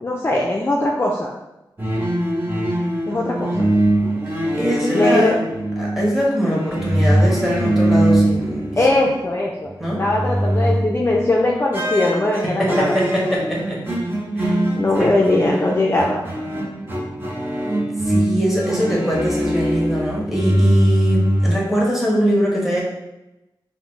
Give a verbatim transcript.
no sé, es otra cosa. Es otra cosa. Es la, es la, como la oportunidad de estar en otro lado sin... Eso, eso. ¿No? Estaba tratando de decir dimensión desconocida, no me venía la palabra. No me venía, no llegaba. Sí, eso, eso que cuentas es bien lindo, ¿no? Y, y ¿recuerdas algún libro que te haya